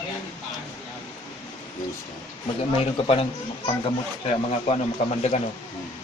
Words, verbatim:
Mag mayroon ka pa ng panggamot sa mga kuano, makamandag ano.